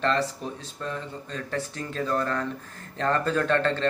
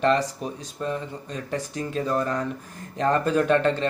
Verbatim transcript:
task को इस पर टेस्टिंग के दौरान यहाँ पे जो डाटा